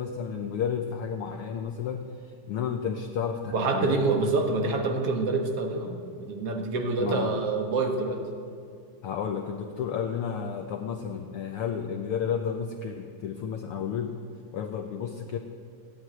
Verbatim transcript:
مثلا المدرب في حاجه معينه مثلا، انما انت مش هتعرف تحدد. وحتى دي بالظبط، ما دي حتى ممكن المدرب يستخدمها انها بتجيب له داتا لايف دلوقتي. هقول لك الدكتور قال لنا طب مثلا هل المدرب يفضل ماسك التليفون مثلا او الويب ويفضل بيبص كده